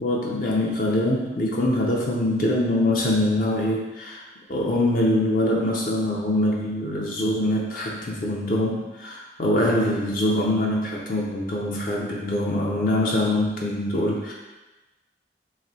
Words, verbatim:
هو يعني غالبا بيكون هدفهم من كده إن هو مثلا يمنعوا إيه، أم الولد مثلا أو أم الزوج إنها تتحكم في بنتهم، أو أهل الزوج عموما إنهم يتحكموا في بنتهم وفي حياة بنتهم، أو إنها مثلا ممكن تقول